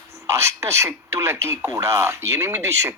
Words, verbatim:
అష్టశక్తులకి కూడా ఎనిమిది శక్తులు